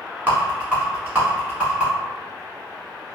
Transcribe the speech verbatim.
(no speech)